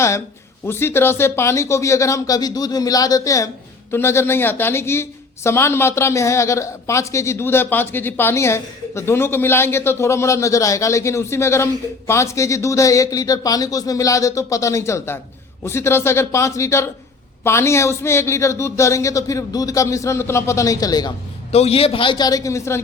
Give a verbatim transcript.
है, उसी तरह से पानी को भी अगर हम कभी दूध में मिला देते हैं तो नज़र नहीं आता, यानी कि समान मात्रा में है। अगर पाँच केजी दूध है, पाँच केजी पानी है, तो दोनों को मिलाएंगे तो थोड़ा मोड़ा नज़र आएगा, लेकिन उसी में अगर हम पाँच केजी दूध है, एक लीटर पानी को उसमें मिला दे तो पता नहीं चलता है। उसी तरह से अगर पाँच लीटर पानी है, उसमें एक लीटर दूध डालेंगे तो फिर दूध का मिश्रण उतना पता नहीं चलेगा। तो ये भाईचारे के मिश्रण